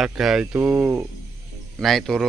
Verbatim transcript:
harga itu naik turun.